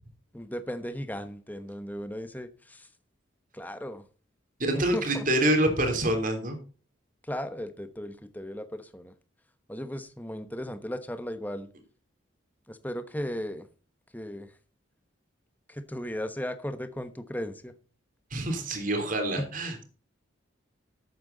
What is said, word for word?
Un depende gigante en donde uno dice, claro, Ya entra el criterio de la persona, ¿no? claro, el- dentro del criterio de la persona. Oye, pues muy interesante la charla, igual. Espero que, que, que tu vida sea acorde con tu creencia. Sí, ojalá.